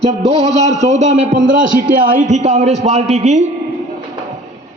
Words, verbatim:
जब दो हज़ार चौदह में पंद्रह सीटें आई थी कांग्रेस पार्टी की,